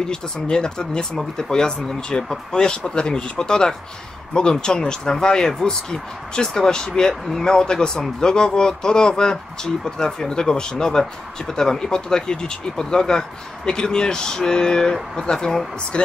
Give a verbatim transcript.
Widzisz, to są nie, naprawdę niesamowite pojazdy, mianowicie po, po, jeszcze potrafią jeździć po torach, mogą ciągnąć tramwaje, wózki, wszystko właściwie, mało tego są drogowo-torowe, czyli potrafią, drogowo-szynowe, czyli potrafią i po torach jeździć, i po drogach, jak i również yy, potrafią skręcić